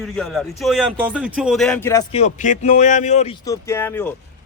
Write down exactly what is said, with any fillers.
yurganlar. Uchovi ham toza, uchovida ham kraska yo'q. Petnovi ham yo'q, Richtopda ham yo'q.